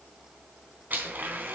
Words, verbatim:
(no speech)